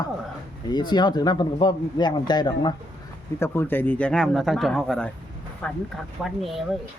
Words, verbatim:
ไอ้ซี่เฮาถึงนำเพิ่นก็บ่แรงน้ำใจดอกเนาะมีแต่ผู้ใจดีใจงามนะทั้งจองเฮาก็ได้ฝันคักฝันแหน่เว้ย